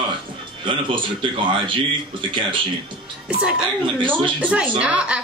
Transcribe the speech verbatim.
Gunna posted a pic on I G with the caption. It's like, I don't like know. It's like now.